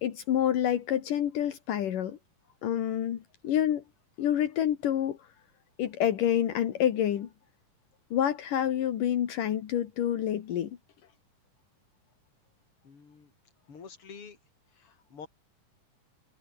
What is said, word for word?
It's more like a gentle spiral. Um, you you return to it again and again. What have you been trying to do lately? Mm, mostly